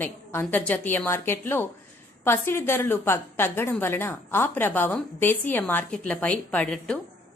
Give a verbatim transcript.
వస్తాయి. అంతర్జాతీయ మార్కెట్లో పసిడి ధరలు తగ్గడం వలన ఆ ప్రభావం దేశీయ మార్కెట్లపై పడట్టు